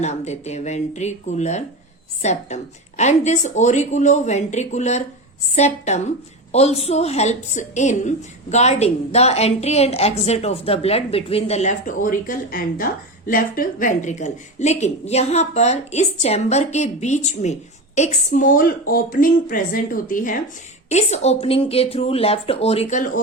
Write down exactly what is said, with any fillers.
नाम देते हैं ventricular septum. And this auriculo ventricular septum also helps in guarding the entry and exit of the blood between the left auricle and the left ventricle. लेकिन यहाँ पर इस chamber के बीच में एक स्मॉल ओपनिंग प्रेजेंट होती है. इस ओपनिंग के थ्रू लेफ्ट ओरिकल